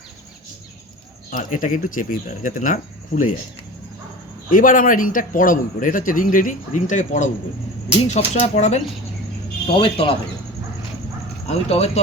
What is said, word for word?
আর এটাকে একটু চেপে দিতে হবে যাতে না খুলে যায়। এবার আমরা রিংটা পরাবো করে, এটা হচ্ছে রিং রেডি, রিংটাকে পরাবো করে। রিং সবসময় পরাবেন টবের তলা থেকে। আমি টবের তলা